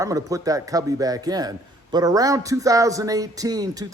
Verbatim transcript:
I'm going to put that cubby back in. But around two thousand eighteen, two